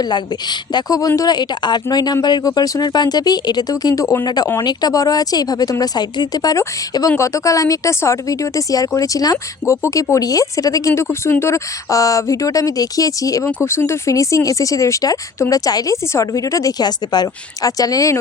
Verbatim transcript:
লাগবে। দেখো বন্ধুরা, এটা আট নয় নাম্বারের গোপাল সোনার পাঞ্জাবি। এটাতেও কিন্তু ওড়নাটা অনেকটা বড় আছে, এইভাবে তোমরা সাইডে দিতে পারো। এবং গতকাল আমি একটা শর্ট ভিডিওতে শেয়ার করেছিলাম গোপুকে পরিয়ে, সেটাতে কিন্তু খুব সুন্দর ভিডিওটা আমি দেখিয়েছি এবং খুব সুন্দর ফিনিশিং এসেছে ড্রেসটার। তোমরা চাইলে সেই শর্ট ভিডিওটা দেখে আসতে পারো। আর চ্যানেলে